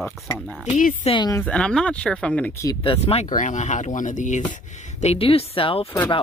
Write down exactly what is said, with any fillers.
bucks on that. These things, and I'm not sure if I'm going to keep this. My grandma had one of these. They do sell for about